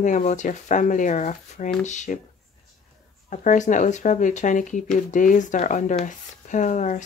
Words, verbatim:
Something about your family or a friendship. A person that was probably trying to keep you dazed or under a spell or